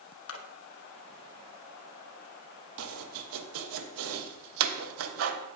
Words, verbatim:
(no speech)